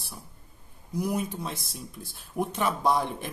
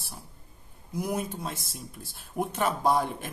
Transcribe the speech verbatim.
Muito mais simples. O trabalho é